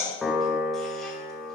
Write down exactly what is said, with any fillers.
(no speech)